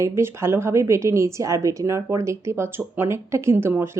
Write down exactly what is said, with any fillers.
বেশ ভালোভাবে বেটে নিয়েছি। আর বেটে নেওয়ার পর দেখতেই পাচ্ছ অনেকটা কিন্তু মশলা